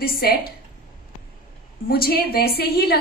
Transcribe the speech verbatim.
this set मुझे वैसे ही